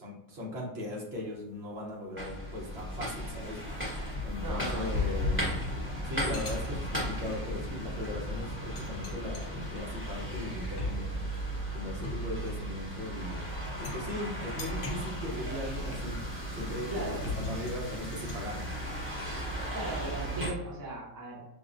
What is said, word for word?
son, son cantidades que ellos no van a lograr pues tan fácil, ¿sabes? Entonces, sí, la verdad es que es complicado, pero sí, la federación es precisamente la que hace parte de como ese tipo de crecimiento. Y pues sí, es muy difícil que hubiera alguien así, siempre que las barreras tenemos que separar. Claro, pero o sea, a ver,